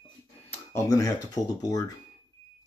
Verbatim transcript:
I'm going to have to pull the board